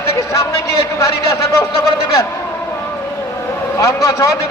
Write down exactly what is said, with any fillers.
সামনে গিয়ে একটু গাড়িটা আসার ব্যবস্থা করে দেবেন। অঙ্গ সহযোগী